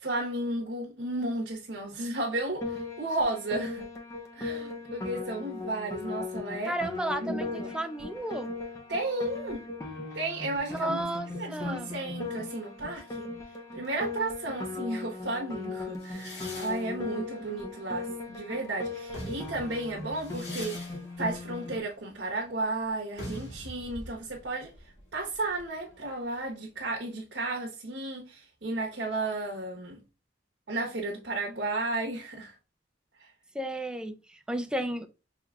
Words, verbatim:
flamingo, um monte assim, ó. Você só vê o, o rosa. Porque são vários. Nossa, ela é... Caramba, lá também tem flamingo? Tem! Tem, eu acho Nossa. que é uma... quando você entra assim no parque, primeira atração assim é o flamingo. Ai, é muito bonito lá, de verdade. E também é bom porque faz fronteira com Paraguai, Argentina, então você pode passar, né, pra lá de carro, ir de carro assim, ir naquela... na Feira do Paraguai. Sei, onde tem